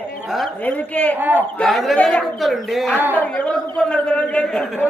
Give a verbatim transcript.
కుక్కలుండే ఎవరు కుక్కలు